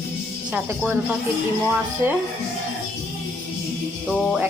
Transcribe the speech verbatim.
সাথে কোয়েল পাখির ডিমও আছে। তো